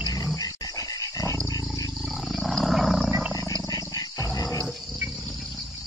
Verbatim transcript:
(no speech)